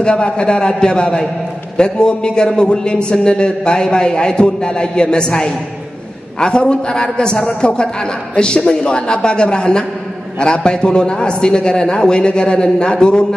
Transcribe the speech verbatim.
ገባ ከዳር አደባባይ ደግሞ የሚገርም ሁሌም ስንል ባይ ባይ አይቶ እንዳላየ መሳይ አፈሩን ጠራርገ ሰርከው ከጣና እሺ ምን ይለዋል አባ ገብረሃና ራባይ ቶሎና እስቲ ነገረና ወይ ነገረንና ዶሮና